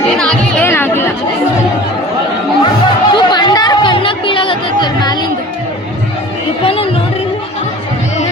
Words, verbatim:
ಏನಾಗಿಲ್ಲ. ಬಂಡಾರ ಕಣ್ಣಾಗ ಬೀಳಾಗತ್ತೈತಿ ಮ್ಯಾಲಿಂದ.